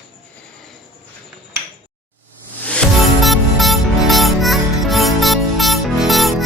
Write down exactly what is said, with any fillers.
(no speech)